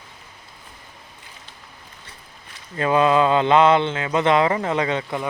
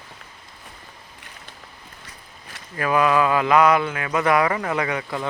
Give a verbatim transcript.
એવા લાલ ને બધા આવે ને અલગ અલગ કલર.